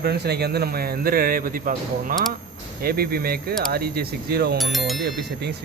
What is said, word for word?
friends இன்றைக்கி வந்து நம்ம எந்த ரேயை பற்றி பார்க்க போகிறோம்னா ஏபிபி மேக்கு ஆர்இஜே சிக்ஸ் ஜீரோ ஒன்று வந்து எப்படி செட்டிங்ஸ்